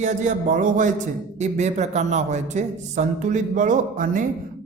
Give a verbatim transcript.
આ જે બળો હોય છે એ બે પ્રકારના હોય છે, સંતુલિત બળો અને